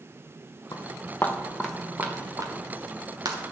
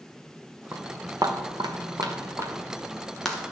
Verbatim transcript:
(no speech)